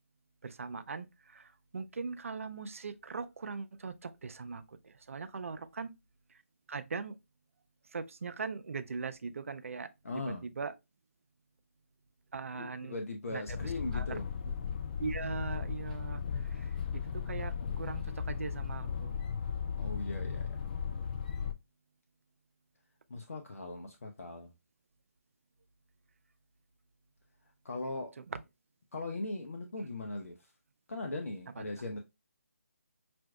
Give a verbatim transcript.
bersamaan. Mungkin kalau musik rock kurang cocok deh sama aku deh. Soalnya kalau rock kan kadang vibes-nya kan nggak jelas gitu kan, kayak Oh. tiba-tiba eee, Tiba-tiba nada scream besar. gitu? Iya iya, itu tuh kayak kurang cocok aja sama aku. Oh, iya iya iya. Masuk akal masuk akal. Kalau Coba kalau ini menurutmu gimana, Liv? Kan ada nih, Apa ada tuh? genre